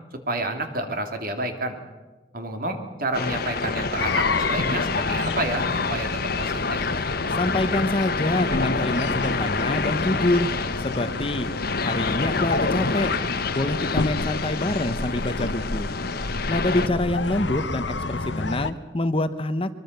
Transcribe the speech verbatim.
supaya anak nggak merasa diabaikan. Ngomong-ngomong, cara menyampaikannya ke anak sebaiknya seperti apa ya supaya tetap positif? Sampaikan saja dengan kalimat sederhana dan jujur, seperti hari ini aku agak capek, boleh kita main santai bareng sambil baca buku. Nada bicara yang lembut dan ekspresi tenang membuat anak